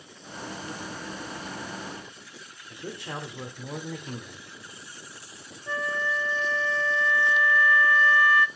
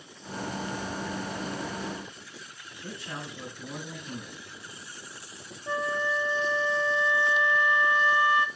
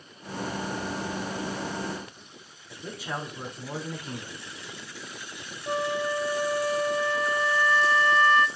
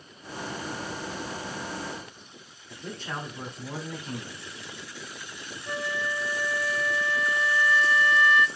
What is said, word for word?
A good child is worth more than a kingdom.